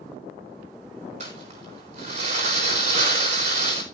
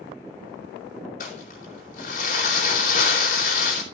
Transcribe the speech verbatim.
(no speech)